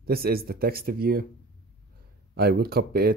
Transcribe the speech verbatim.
This is the text view. I will copy it